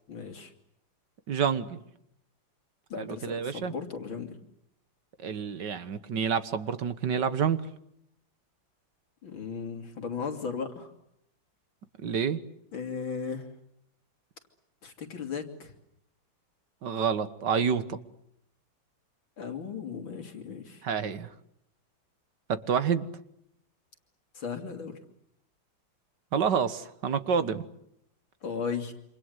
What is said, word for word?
ماشي. جونجل. لا حلو كده يا باشا. سبورت ولا جنجل؟ ال... يعني ممكن يلعب سبورت ممكن يلعب جونجل. مم، بنهزر بقى. ليه؟ إيه... تفتكر ذاك؟ غلط، عيوطة. اوه ماشي ماشي. هاي. خدت واحد. سهلة دولة. خلاص انا قادم. طيب